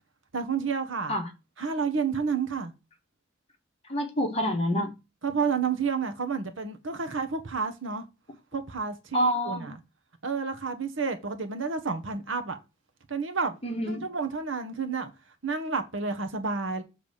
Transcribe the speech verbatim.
นักท่องเที่ยวค่ะค่ะห้าร้อยเยนเท่านั้นค่ะทำไมถูกขนาดนั้นอ่ะก็เพราะนักท่องเที่ยวไงเขาเหมือนจะเป็นก็คล้ายๆพวกพาสเนาะพวกพาสที่อ๋อญี่ปุ่นอ่ะเออราคาพิเศษปกติมันได้จะสองพันอัพอ่ะแต่นี้แบบอือหือครึ่งชั่วโมงเท่านั้นคือน่ะนั่งหลับไปเลยค่ะสบาย